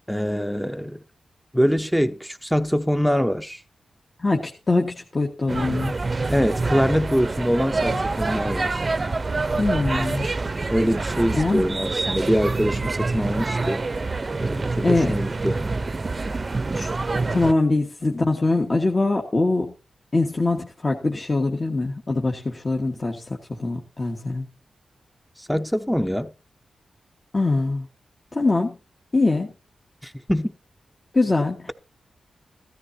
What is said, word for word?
Ee, Böyle şey küçük saksafonlar var. Ha, kü- daha küçük boyutta olanlar. Evet, klarnet boyutunda olan saksafonlar var. Hmm. Öyle bir şey Yani istiyorum aslında. Bir arkadaşım satın almıştı. Ee, çok hoşuna e, gitti. şu, tamamen bilgisizlikten soruyorum. Acaba o enstrüman tipi farklı bir şey olabilir mi? Adı başka bir şey olabilir mi? Sadece saksofona benzeyen. Saksafon ya. Aa, tamam. İyi. Güzel.